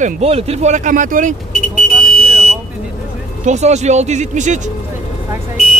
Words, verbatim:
Bo'ldi, telefon raqamini aytib bering. to'qson uch olti yuz yetmish uch